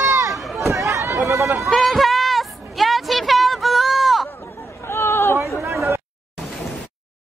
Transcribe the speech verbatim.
Because you're too pale blue.